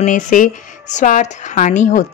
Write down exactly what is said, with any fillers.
होने से स्वार्थ हानि होती